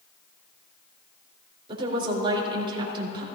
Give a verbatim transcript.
But there was a light in Captain Puck.